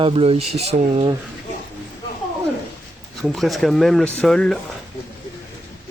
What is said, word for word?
Les tables ici sont, sont presque à même le sol.